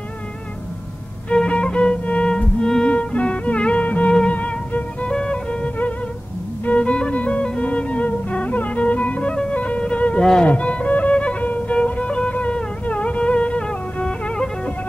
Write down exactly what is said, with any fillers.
Yeah.